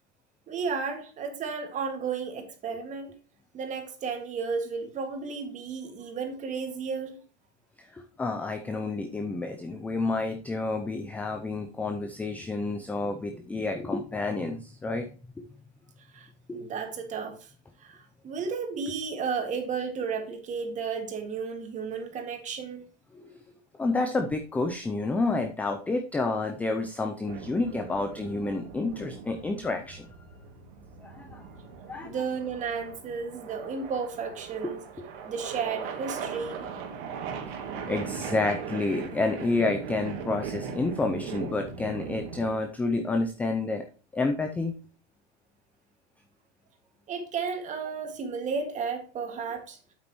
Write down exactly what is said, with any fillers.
We are. It's an ongoing experiment. The next ten years will probably be even crazier. Uh, I can only imagine. We might uh, be having conversations uh, with A I companions, right? That's a tough. Will they be uh, able to replicate the genuine human connection? Oh, that's a big question, you know. I doubt it. Uh, there is something unique about human inter- interaction. The nuances, the imperfections, the shared history. Exactly. An A I can process information, but can it uh, truly understand uh, empathy? It can uh, simulate it, perhaps,